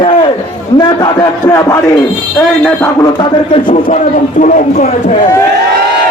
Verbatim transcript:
নেতাদের চেয়ে ভারী, এই নেতাগুলো তাদেরকে শোষণ এবং জুলুম করেছে।